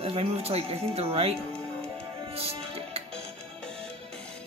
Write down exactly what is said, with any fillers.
if I move it to like I think the right stick.